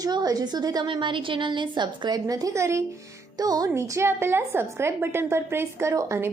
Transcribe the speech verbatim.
જો હજી સુધી તમે મારી ચેનલને સબસ્ક્રાઇબ નથી કરી તો નીચે આપેલા સબસ્ક્રાઇબ બટન પર પ્રેસ કરો અને